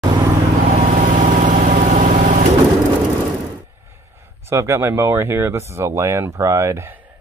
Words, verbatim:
So I've got my mower here. This is a Land Pride